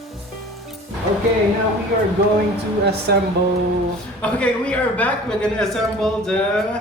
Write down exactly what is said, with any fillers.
Okay, now we are going to assemble. Okay, we are back. We're gonna assemble the